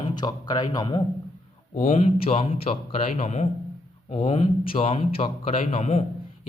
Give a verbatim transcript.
চক্রায় নমো, ওম চং চক্রায় নমো, ওম চং চক্রায় নমো।